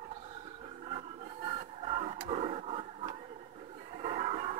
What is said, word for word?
(no speech)